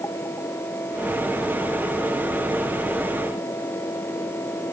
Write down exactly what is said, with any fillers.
(no speech)